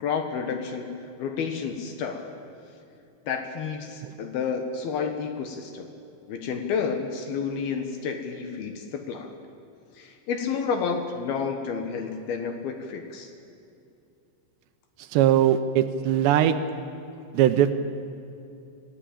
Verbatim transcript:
crop reduction rotation stuff that feeds the soil ecosystem, which in turn slowly and steadily feeds the plant. It's more about long term health than a quick fix. So it's like the